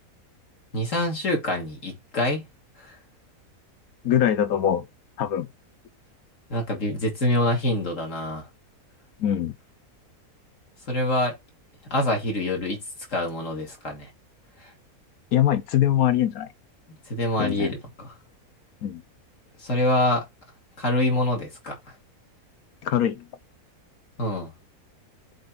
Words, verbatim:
に、さんしゅうかんにいっかいぐらいだと思う。多分。なんかび絶妙な頻度だな。うん。それは、朝、昼、夜、いつ使うものですかね。いや、まあ、いつでもありえんじゃない？いつでもありえるのか。うん。それは、軽いものですか？軽い。うん。